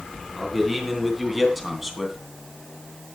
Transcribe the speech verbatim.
I'll get even with you yet, Tom Swift.